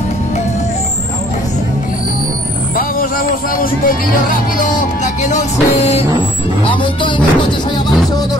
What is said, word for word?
Vamos, vamos, vamos un poquillo rápido, para que no se amontonen los coches allá abajo.